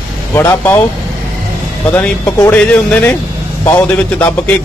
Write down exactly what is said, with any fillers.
वड़ा पाओ पता नहीं पकौड़े जे हुंदे ने पाओ दे विच दब के